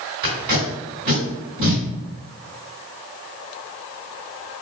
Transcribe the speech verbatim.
(no speech)